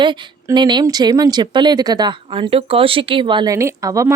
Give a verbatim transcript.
నేనేం చేయమని చెప్పలేదు కదా అంటూ కౌశికి వాళ్ళని అవమాన